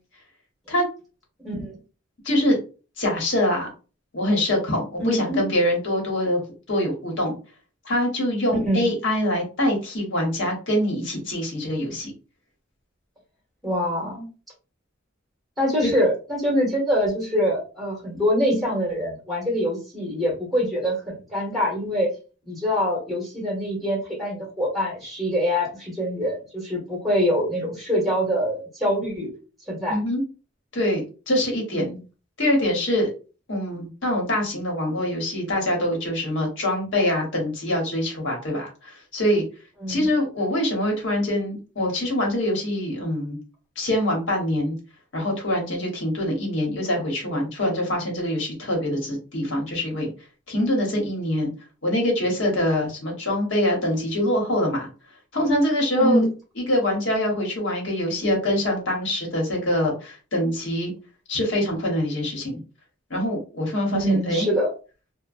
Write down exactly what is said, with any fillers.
他嗯，就是假设啊，我很社恐，我不想嗯哼。跟别人多多的多有互动，他就用 嗯哼。A I 来代替玩家跟你一起进行这个游戏。哇，那就是那就是真的就是呃，很多内向的人玩这个游戏也不会觉得很尴尬，因为你知道游戏的那一边陪伴你的伙伴是一个 A I，不是真人，就是不会有那种社交的焦虑存在。嗯哼，对，这是一点。第二点是，嗯，那种大型的网络游戏，大家都就什么装备啊、等级要追求吧，对吧？所以其嗯实我为什么会突然间，我其实玩这个游戏，嗯，先玩半年，然后突然间就停顿了一年，又再回去玩，突然就发现这个游戏特别的之地方，就是因为停顿的这一年，我那个角色的什么装备啊、等级就落后了嘛。通常这个时候，嗯一个玩家要回去玩一个游戏，要跟上当时的这个等级是非常困难的一件事情。然后我突然发现，嗯，哎，是的。